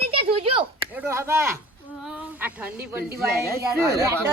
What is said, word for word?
તે જોજો એડો હબા આ ઠંડી બંડી વાય યાર